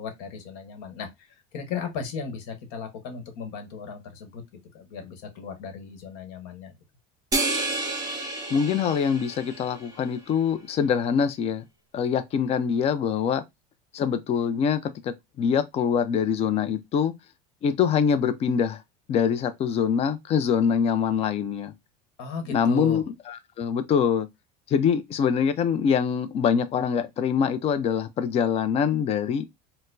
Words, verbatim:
keluar dari zona nyaman. Nah, kira-kira apa sih yang bisa kita lakukan untuk membantu orang tersebut gitu Kak, biar bisa keluar dari zona nyamannya gitu? Mungkin hal yang bisa kita lakukan itu sederhana sih ya, eee, yakinkan dia bahwa sebetulnya ketika dia keluar dari zona itu, itu hanya berpindah dari satu zona ke zona nyaman lainnya. Oh gitu. Namun eee, betul. Jadi sebenarnya kan yang banyak orang nggak terima itu adalah perjalanan dari